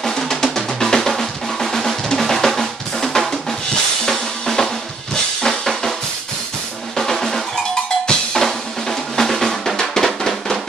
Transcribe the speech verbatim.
(no speech)